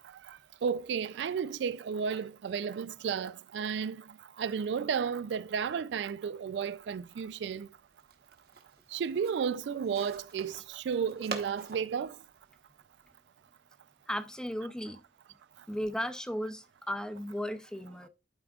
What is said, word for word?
Okay, I will check avail- available slots and I will note down the travel time to avoid confusion. Should we also watch a show in Las Vegas? Absolutely. Vegas shows are world famous.